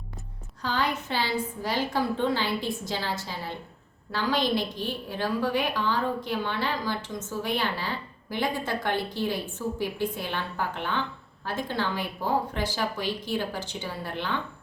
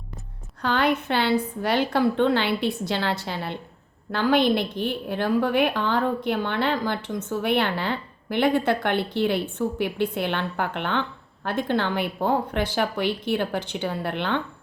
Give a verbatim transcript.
Hi friends, welcome to nineties Jana channel. நம்ம இன்னைக்கு ரொம்பவே ஆரோக்கியமான மற்றும் சுவையான மிளகு தக்காளி கீரை சூப் எப்படி செய்யலான்னு பார்க்கலாம். அதுக்கு நாம் இப்போது ஃப்ரெஷ்ஷாக போய் கீரை பறிச்சுட்டு வந்துடலாம்.